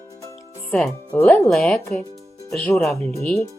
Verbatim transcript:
Це лелеки, журавлі,